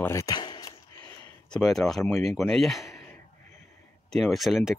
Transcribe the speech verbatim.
barreta. Se puede trabajar muy bien con ella. Tiene excelente